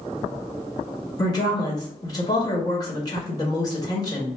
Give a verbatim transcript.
Her dramas, which of all her works have attracted the most attention,